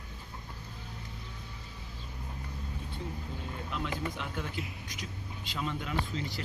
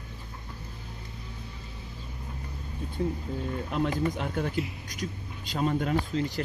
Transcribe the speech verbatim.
Bütün e, amacımız arkadaki küçük şamandıranın suyun içerisinde